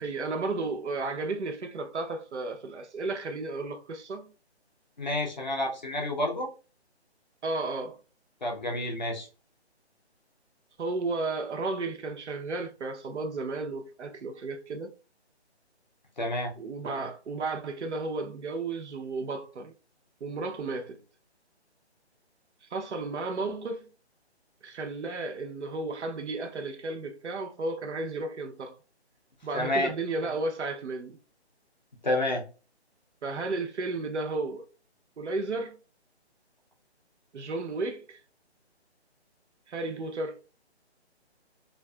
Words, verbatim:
هي أنا برضه عجبتني الفكرة بتاعتك في في الأسئلة، خلّيني أقول لك قصة. ماشي، هنلعب سيناريو برضه؟ آه، آه. طب جميل، ماشي. هو راجل كان شغال في عصابات زمان وفي قتل وحاجات كده. تمام. وبع وبعد كده هو اتجوّز وبطّل ومراته ماتت. حصل معاه موقف خلّاه إن هو حد جه قتل الكلب بتاعه، فهو كان عايز يروح ينتقم. بعد كده تمام. الدنيا بقى وسعت منّه. تمام. فهل الفيلم ده هو إيكولايزر، جون ويك، هاري بوتر؟